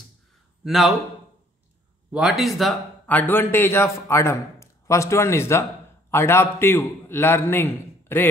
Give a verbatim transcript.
Now, what is the advantage of A D A M? First one is the adaptive learning rate.